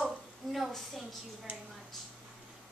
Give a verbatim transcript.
Oh, no, thank you very much.